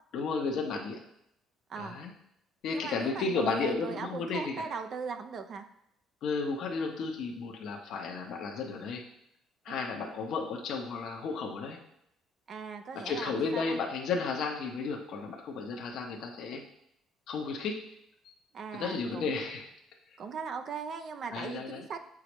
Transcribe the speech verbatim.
Đúng rồi, người dân bản địa. Ờ. Đấy. Thế Nhưng kể mà cả nếu niềm mà tin của bản địa người người cũng ở không có vùng vấn đề khác gì tới cả. đầu tư là hổng được hả? Người vùng khác đến đầu tư thì một là phải là bạn là dân ở đây, hai là bạn có vợ có chồng hoặc là hộ khẩu ở đây. À, có Bạn nghĩa chuyển khẩu là lên sao đây, ta? bạn thành dân Hà Giang thì mới được, còn là bạn không phải dân Hà Giang người ta sẽ không khuyến khích. Rất là À, nhiều vấn đề. cũng cũng khá là ô kê ha, nhưng mà tại Đấy, vì đấy, chính đấy. sách